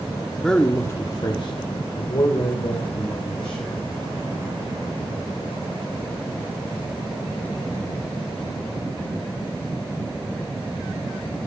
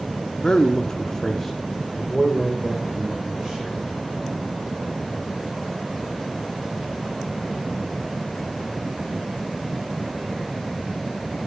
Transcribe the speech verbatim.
Very much rephrased. Boy ran back to my ship.